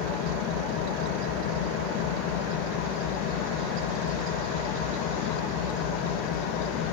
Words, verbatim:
(no speech)